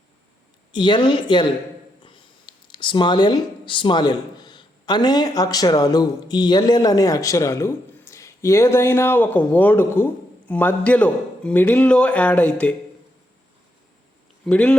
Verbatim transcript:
L L small L small L అనే అక్షరాలు, ఈ ఎల్ ఎల్ అనే అక్షరాలు ఏదైనా ఒక వర్డ్కు మధ్యలో మిడిల్లో యాడ్ అయితే మిడిల్లో